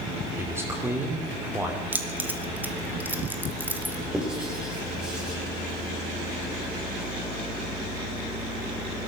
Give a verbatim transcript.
It is clean, quiet.